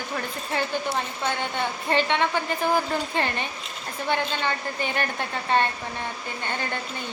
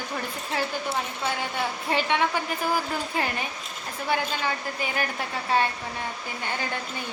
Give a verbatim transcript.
थोडंसं खेळतो तो आणि परत खेळताना पण त्याचं वरडून खेळणे असं बऱ्याच जण वाटतं ते रडतं का काय, पण ते रडत नाही.